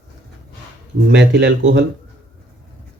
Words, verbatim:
methyl alcohol,